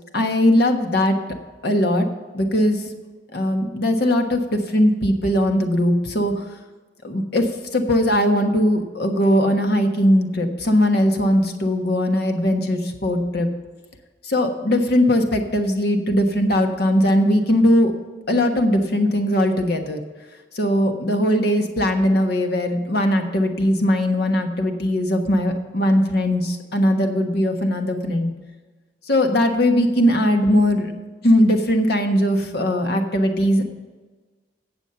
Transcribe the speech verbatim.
I love that a lot because um, there's a lot of different people on the group. So if suppose I want to uh, go on a hiking trip, someone else wants to go on an adventure sport trip. So different perspectives lead to different outcomes, and we can do a lot of different things all together. So the whole day is planned in a way where one activity is mine, one activity is of my one friend's, another would be of another friend. So that way we can add more different kinds of uh, activities